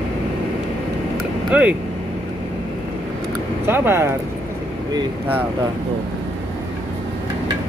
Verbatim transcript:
Hei, sabar. Wih, nah udah tuh.